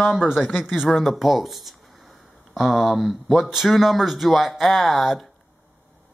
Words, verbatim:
numbers, I think these were in the posts. Um, what two numbers do I add